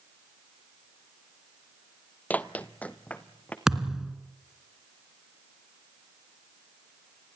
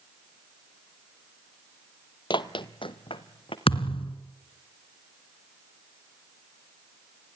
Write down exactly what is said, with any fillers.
(no speech)